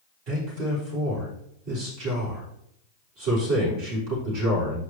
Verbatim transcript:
Take therefore this jar." So saying, she put the jar